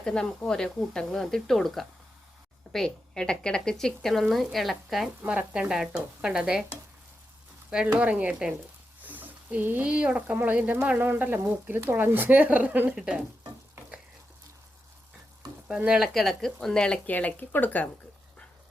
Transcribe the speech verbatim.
നമുക്ക് ഓരോ കൂട്ടങ്ങൾ വന്നിട്ട് ഇട്ട് കൊടുക്കാം. അപ്പോൾ ഇടയ്ക്കിടയ്ക്ക് ചിക്കൻ ഒന്ന് ഇളക്കാൻ മറക്കണ്ട കേട്ടോ. കണ്ടതേ വെള്ളം ഇറങ്ങിയിട്ടുണ്ട്. ഈ ഉടക്കമുളകിൻ്റെ മണം ഉണ്ടല്ലോ മൂക്കിൽ തുളഞ്ഞ് കയറണം കേട്ടോ. അപ്പം ഒന്ന് ഇളക്കിടക്ക് ഒന്ന് ഇളക്കി ഇളക്കി കൊടുക്കാം നമുക്ക്.